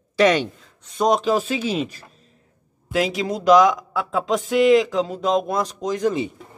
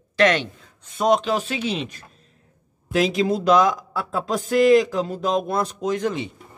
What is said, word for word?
Tem, só que é o seguinte, tem que mudar a capa seca, mudar algumas coisas ali.